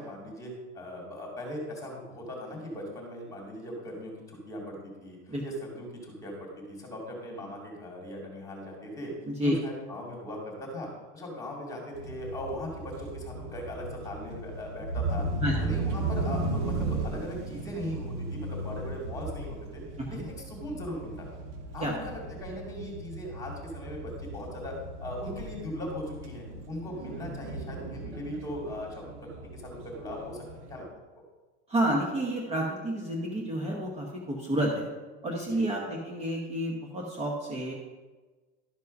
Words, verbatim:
मान लीजिए अ, ब पहले ऐसा होता था ना कि बचपन में मान लीजिए जब गर्मियों की छुट्टियाँ पड़ती थी या बिल्कुल। सर्दियों की छुट्टियाँ पड़ती थी, सब अपने-अपने मामा के घर या ननिहाल जाते थे। जी। जो शायद गाँव में हुआ करता था, सब गाँव में जाते थे और वहाँ के बच्चों के साथ उनका एक अलग-सा तालमेल बै अ, बैठता था। हाँ भले ही जी। वहाँ पर अ, ब मतलब अलग-अलग चीज़ें नहीं होती थी, मतलब बड़े-बड़े मॉल्स नहीं होते थे, हुँ, हुँ। लेकिन एक सुकून ज़रूर मिलता था। क्या आपको क्या बात! लगता है कहीं न कहीं ये चीज़ें आज के समय में बच्चे बहुत ज़्यादा अ, उनके लिए दुर्लभ हो चुकी हैं, उनको मिलना चाहिए शायद उन्हें मिले भी तो अ, अच्छा प्रकृति के साथ उनका जुड़ाव हो सकता है, क्या लगता है आपको? हाँ, देखिए ये प्राकृतिक ज़िंदगी जो है वो काफ़ी खूबसूरत है और इसीलिए जी। आप देखेंगे कि बहुत शौक से